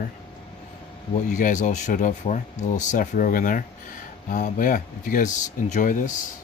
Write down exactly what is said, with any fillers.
what you guys all showed up for. A little Seth Rogen there. Uh, but yeah, if you guys enjoy this,